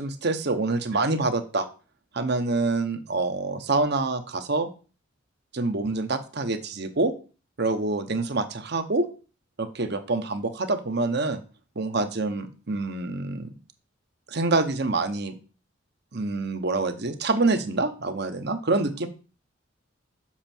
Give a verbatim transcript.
좀 스트레스를 오늘 좀 많이 받았다 하면은 어 사우나 가서 좀 몸 좀 따뜻하게 지지고 그러고 냉수 마찰하고 이렇게 몇 번 반복하다 보면은 뭔가 좀 음 생각이 좀 많이 음 뭐라고 해야 되지? 차분해진다? 라고 해야 되나? 그런 느낌?